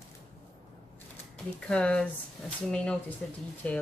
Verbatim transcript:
because, as you may notice, the detail